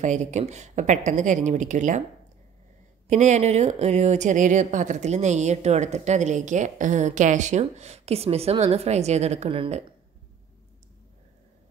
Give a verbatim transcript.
ആയിരിക്കും, പെട്ടെന്ന് കരിഞ്ഞു പിടിക്കില്ല. പിന്നെ ഞാനൊരു ഒരു ചെറിയൊരു പാത്രത്തിൽ നെയ്യ് ഇട്ട് കൊടുത്തിട്ട് അതിലേക്ക് കാഷ്യൂം കിസ്മിസും ഒന്ന് ഫ്രൈ ചെയ്തെടുക്കുന്നുണ്ട്.